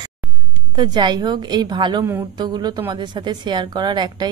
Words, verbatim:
তো যাই হোক, এই ভালো মুহূর্তগুলো তোমাদের সাথে শেয়ার করার একটাই